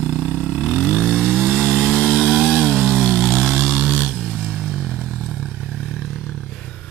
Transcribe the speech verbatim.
(no speech)